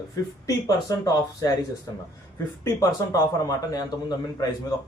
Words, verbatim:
Fifty percent of saris ఇస్తున్నా, fifty percent of అనమాట. నేను అంతకుముందు అమ్మిన ప్రైస్ మీద